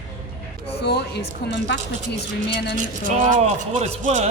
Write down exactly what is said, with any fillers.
Thor is coming back with his remaining. Oh, for what it's worth,